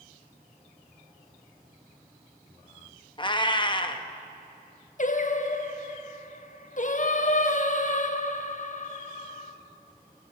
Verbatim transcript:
(no speech)